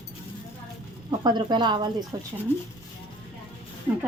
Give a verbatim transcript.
ఒక పది రూపాయల ఆవాలు తీసుకొచ్చాను. ఇంకా